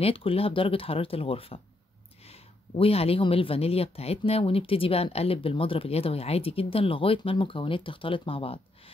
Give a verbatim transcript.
كلها بدرجة حرارة الغرفة، وعليهم الفانيليا بتاعتنا، ونبتدي بقى نقلب بالمضرب اليدوي عادي جدا لغاية ما المكونات تختلط مع بعض.